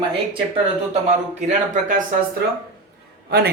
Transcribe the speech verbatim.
એક ચેપ્ટર હતું તમારું કિરણ પ્રકાશ શાસ્ત્ર અને